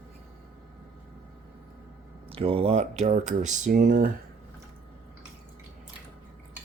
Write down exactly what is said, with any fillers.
Go a lot darker sooner.